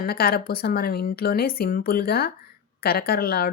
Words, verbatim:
సన్న కారపూస మనం ఇంట్లోనే సింపుల్గా కరకరలాడు